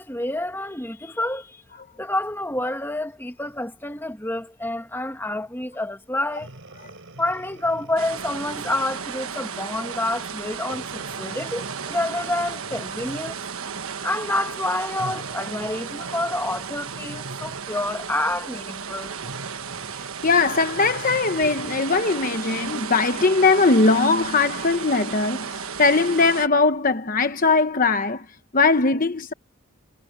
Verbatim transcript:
rare and beautiful because in a world where people constantly drift in and out each other's life, finding comfort in someone's art creates a bond that's built on sincerity rather than convenience. And that's why our admiration for the author feels so pure and meaningful. Yeah, sometimes I ima- even imagine writing them a long, heartfelt letter, telling them about the nights I cried while reading